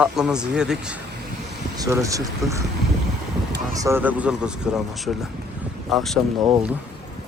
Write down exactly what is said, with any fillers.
Tatlımızı yedik. Şöyle çıktık. Manzara da güzel gözüküyor ama şöyle. Akşam da oldu.